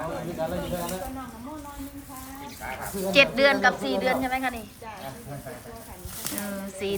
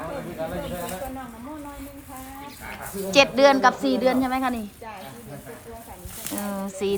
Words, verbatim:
เจ็ดเดือนกับสี่เดือนใช่ไหมคะนี่เออสี่